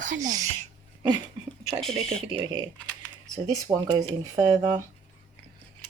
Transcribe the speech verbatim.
colour. Try to make a video here. So this one goes in further.